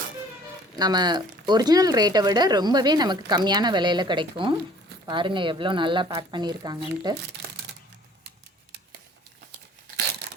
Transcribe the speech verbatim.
நம்ம ஒரிஜினல் ரேட்டை விட ரொம்பவே நமக்கு கம்மியான விலையில் கிடைக்கும். பாருங்கள் எவ்வளோ நல்லா பேக் பண்ணியிருக்காங்கன்ட்டு.